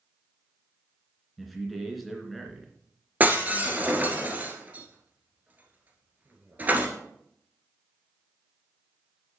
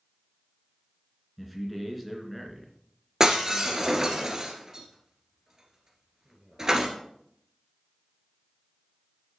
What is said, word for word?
In a few days, they were married.